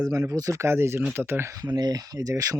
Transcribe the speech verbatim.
মানে প্রচুর কাজ, এই জন্য তত মানে এই জায়গায় সময়